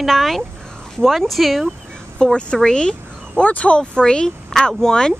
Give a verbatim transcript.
nine, one two four three or toll free at one